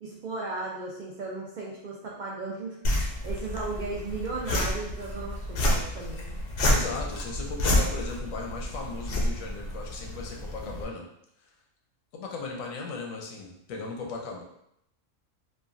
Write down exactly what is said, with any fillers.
explorado, assim, você não sente que você está pagando esses aluguéis milionários da Zona Sul. Também. Exato, se você for pegar, por exemplo, o bairro mais famoso do Rio de Janeiro, que eu acho que sempre vai ser Copacabana, Copacabana e Ipanema, né, mas assim, pegando Copacabana,